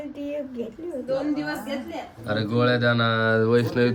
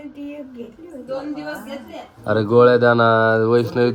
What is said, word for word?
अरे गोळ्या द्या ना वैष्णवी.